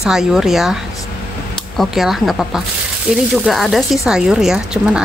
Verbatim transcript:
sayur ya. Oke lah, nggak apa-apa. Ini juga ada sih sayur ya, cuman